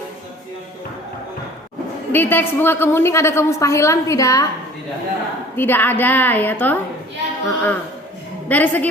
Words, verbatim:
Di teks bunga kemuning ada kemustahilan tidak? Tidak. Tidak ada ya toh? Uh-uh. Dari segi